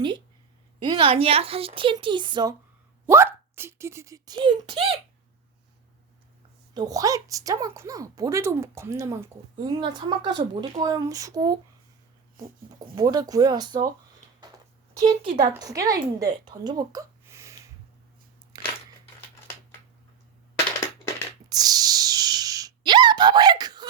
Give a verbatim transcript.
니? 응, 아니야. 사실 티엔티 있어. What? 티엔티? 너 화약 진짜 많구나. 모래도 겁나 많고. 응, 나 사막 가서 모래 구해수고 모, 모래 구해왔어. 티엔티 나 두 개나 있는데 던져볼까? 야, 바보야, 그거